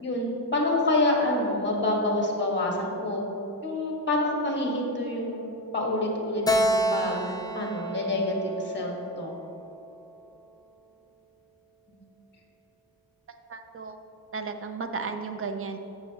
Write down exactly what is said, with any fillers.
'Yun, paano ko kaya ano, mababawas-bawasan o yung paano ko mahihinto yung paulit-ulit kong pag-ano, ne-negative self-talk? Masyadong talagang magaan yung ganyan.